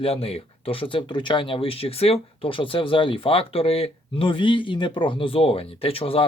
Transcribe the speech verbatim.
для них. То, що це втручання вищих сил, то, що це взагалі фактори нові і непрогнозовані. Те, що зараз